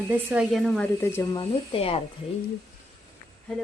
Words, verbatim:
દસ વાગ્યાનું મારું તો જમવાનું તૈયાર થઈ ગયું.